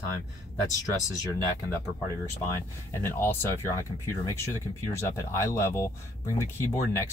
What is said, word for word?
time. That stresses your neck and the upper part of your spine. And then also, if you're on a computer, make sure the computer's up at eye level. Bring the keyboard next